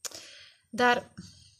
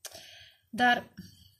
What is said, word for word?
Dar